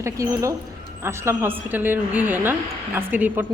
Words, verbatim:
এটা কি হলো, আসলাম হসপিটালে রুগী হয়ে না, আজকে রিপোর্ট